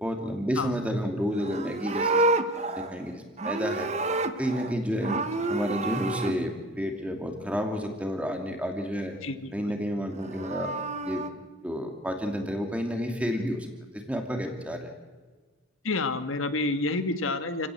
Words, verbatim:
बहुत लंबे हाँ। समय तक हम रोज़ अगर मैगी जैसी चीज़ें खाएँगे जिसमें मैदा है, कहीं न कहीं जो है हमारा जो है उससे पेट जो है बहुत ख़राब हो सकता है और आने आगे जो है जी, कहीं बिल्कुल। न कहीं मैं मानता हूँ कि हमारा ये जो पाचन तंत्र है वो कहीं न कहीं फ़ेल भी हो सकता है। तो इसमें आपका क्या विचार है? जी हाँ, मेरा भी यही विचार है। जैसे